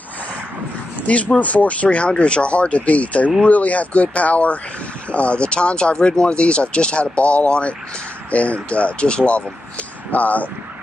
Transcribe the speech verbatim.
These Brute Force three hundreds are hard to beat. They really have good power. Uh, the times I've ridden one of these, I've just had a ball on it and uh, just love them. Uh,